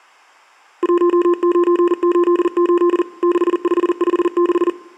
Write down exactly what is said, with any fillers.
(no speech)